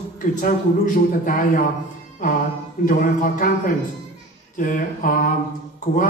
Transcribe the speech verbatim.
Good time của lưu tại tại Indonesia conference. Thì của